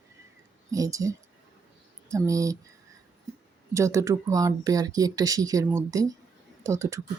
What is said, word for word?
এই যে আমি যতটুকু আঁটবে আর কি একটা শিকের মধ্যে ততটুকু